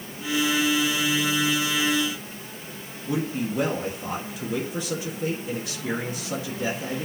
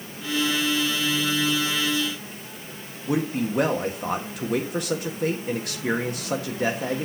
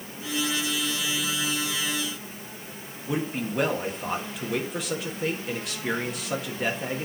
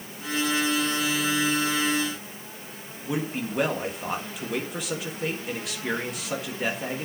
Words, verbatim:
Would it be well, I thought, to wait for such a fate and experience such a death agony?